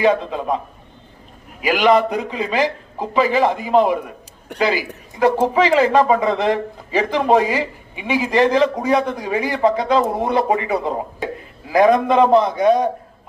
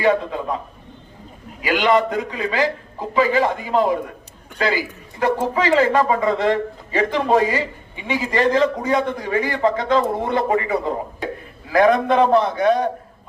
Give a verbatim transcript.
தான் எல்லா தெருக்களுமே குப்பைகள் அதிகமா வருது. சரி, இந்த குப்பைகளை என்ன பண்றது? எடுத்துன்னு போய் இன்னைக்கு தேதியில குடியாத்தத்துக்கு வெளியே பக்கத்துல ஒரு ஊர்ல கொட்டிட்டு வந்துடுறோம். நிரந்தரமாக